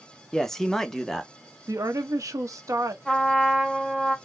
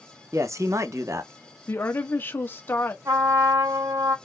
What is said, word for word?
Yes, he might do that. The artificial sty...